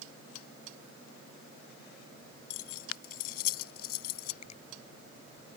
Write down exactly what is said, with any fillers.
(no speech)